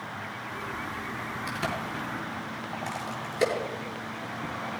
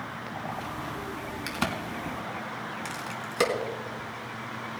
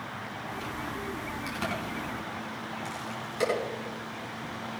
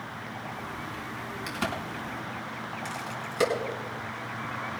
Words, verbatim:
(no speech)